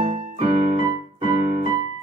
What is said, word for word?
(no speech)